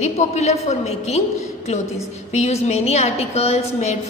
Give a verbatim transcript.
very popular for making clothes. We use many articles made